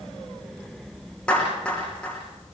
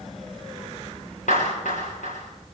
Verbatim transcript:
(no speech)